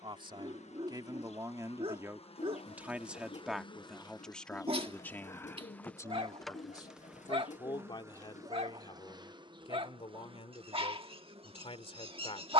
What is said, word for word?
offside, gave him the long end of the yoke, and tied his head back with a halter strap to the chain, but to no purpose, for he pulled by the head very heavily, gave him the long end of the yoke, and tied his head back